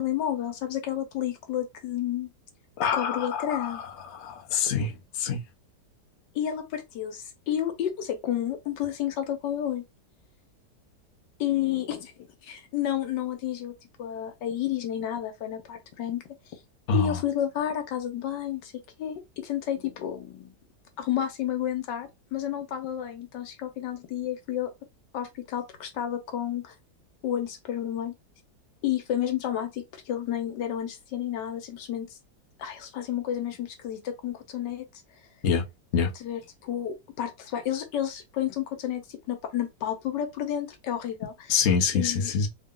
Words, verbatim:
telemóvel, sabes aquela película que cobre o ecrã? Sim, sim. E ela partiu-se. E eu, eu não sei como, um pedacinho saltou para o meu olho. E não, não atingiu tipo a, a íris nem nada, foi na parte branca. Oh. E eu fui lavar à casa de banho, não sei o quê, e tentei tipo ao máximo aguentar, mas eu não estava bem. Então cheguei ao final do dia e fui ao, ao hospital porque estava com o olho super vermelho. E foi mesmo traumático porque eles nem deram anestesia nem nada, simplesmente ai, eles fazem uma coisa mesmo esquisita com um cotonete. Yeah. Yeah. De ver, tipo, a parte de baixo. Eles, eles põem-te um cotonete tipo, na, na pálpebra por dentro. É horrível. Sim, sim, e, sim, sim.